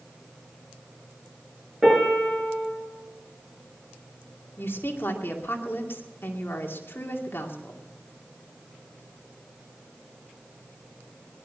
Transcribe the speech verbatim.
You speak like the apocalypse, and you are as true as the gospel.